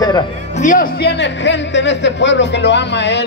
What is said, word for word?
Dios tiene gente en este pueblo que lo ama a Él.